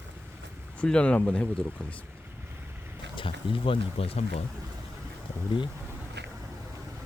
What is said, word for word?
훈련을 한번 해보도록 하겠습니다. 자, 일 번, 이 번, 삼 번. 자, 우리